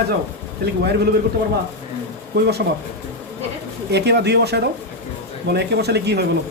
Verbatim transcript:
যাও তাহলে কি ওয়াইয়ের ভ্যালু বের করতে পারবা? কই বসাবা? একে বা দুইয়ে বসায় দাও। বলো একে বসালে কি হয় বলো?